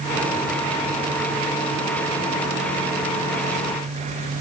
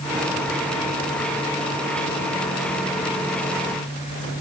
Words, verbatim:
(no speech)